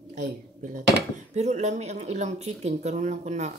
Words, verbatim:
Ay, pila. Pero lami ang ilang chicken. Karoon lang ko na